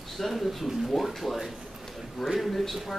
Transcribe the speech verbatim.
Sediments would more clay, a greater mix of particles.